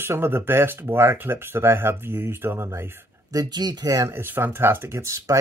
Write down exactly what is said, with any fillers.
Some of the best wire clips that I have used on a knife. The G ten is fantastic. It's